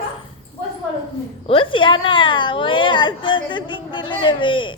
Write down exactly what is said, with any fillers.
ও সিয়ানা ওই আস্তে আস্তে টিক দিলে যাবে